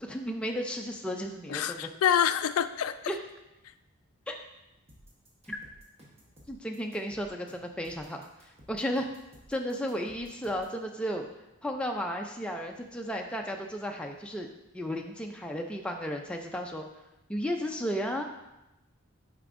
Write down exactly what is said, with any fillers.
你没得吃就死了就是你了，是不是？对啊。今天跟你说这个真的非常好，我觉得真的是唯一一次哦，真的只有碰到马来西亚人，就住在大家都住在海，就是有临近海的地方的人才知道说有椰子水啊。